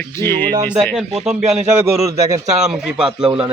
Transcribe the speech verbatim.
জি উলান দেখেন প্রথম বিয়ান হিসাবে গরুর দেখেন চাম কি পাতলা উলান